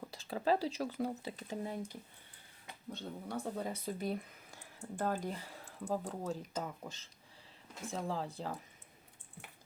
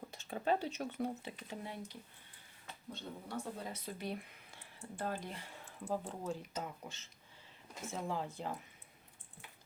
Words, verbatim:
шкарпеточок, знов таки темненький. Можливо, вона забере собі. Далі в Аврорі також взяла я